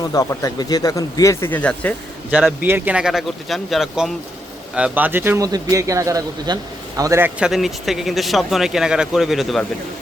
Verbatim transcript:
মধ্যে অফার থাকবে, যেহেতু এখন বিয়ের সিজন যাচ্ছে, যারা বিয়ের কেনাকাটা করতে চান, যারা কম বাজেটের মধ্যে বিয়ের কেনাকাটা করতে চান, আমাদের একসাথে নিচ থেকে কিন্তু সব ধরনের কেনাকাটা করে বেরোতে পারবেন।